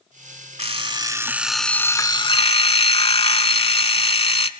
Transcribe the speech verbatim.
(no speech)